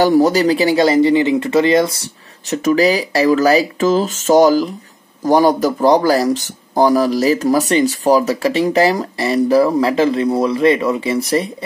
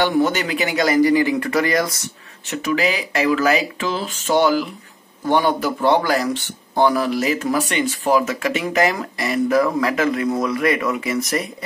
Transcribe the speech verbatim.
Modi Mechanical Engineering Tutorials. So today I would like to solve one of the problems on a lathe machines for the cutting time and the metal removal rate, or you can say